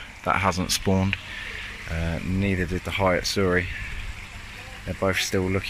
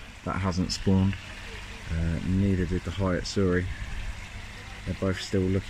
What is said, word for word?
that hasn't spawned. Uh, neither did the Hyatsuri. They're both still looking